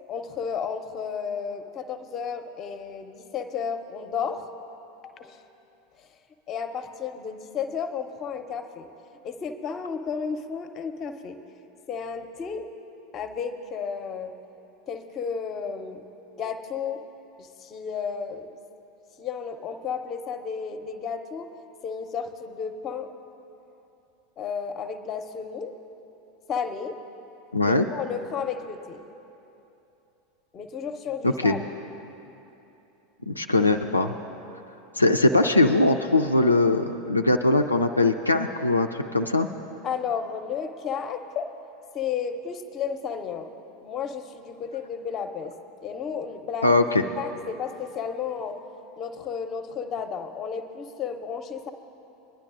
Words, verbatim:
Entre, entre quatorze heures et dix-sept heures, on dort. Et à partir de dix-sept heures, on prend un café. Et c'est pas, encore une fois, un café. C'est un thé avec euh, quelques gâteaux, si, euh, si on, on peut appeler ça des, des gâteaux. C'est une sorte de pain euh, avec de la semoule salée. Ouais. Et on le prend avec le thé. Mais toujours sur du Ok. sable. Je connais pas. C'est c'est pas chez vous, on trouve le, le gâteau là qu'on appelle cake ou un truc comme ça? Alors, le cake, c'est plus Tlemcen. Moi, je suis du côté de Belapest. Et nous, le Ah, Belapest, ok. le cake, c'est pas spécialement notre, notre dada. On est plus euh, branché ça.